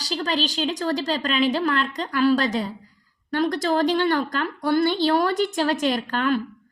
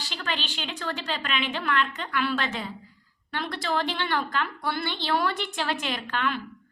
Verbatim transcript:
വാർഷിക പരീക്ഷയുടെ ചോദ്യപേപ്പറാണിത്. മാർക്ക് അമ്പത്. നമുക്ക് ചോദ്യങ്ങൾ നോക്കാം. ഒന്ന്, യോജിച്ചവ ചേർക്കാം.